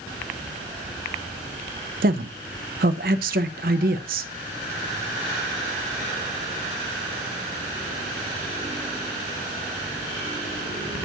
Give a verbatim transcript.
devil of abstract ideas.